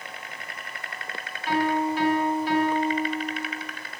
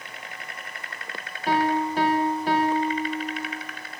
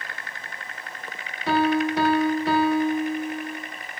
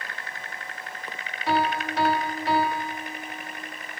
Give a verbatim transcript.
(no speech)